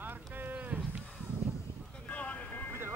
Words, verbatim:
Marquez!